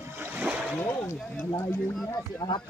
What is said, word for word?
Malayo na si Ate.